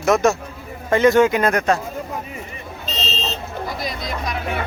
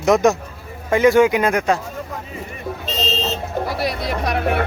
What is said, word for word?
ਦੁੱਧ ਪਹਿਲੇ ਸੋਏ ਕਿੰਨਾ ਦਿੱਤਾ?